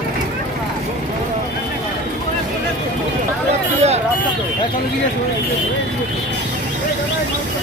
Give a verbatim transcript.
রাস্তা তো এখন দিকে